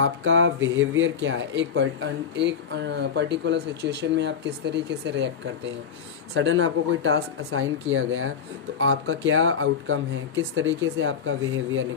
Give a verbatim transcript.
आपका बिहेवियर क्या है, एक पर्ट एक पर्टिकुलर सिचुएशन में आप किस तरीके से रिएक्ट करते हैं। सडन आपको कोई टास्क असाइन किया गया तो आपका क्या आउटकम है, किस तरीके से आपका बिहेवियर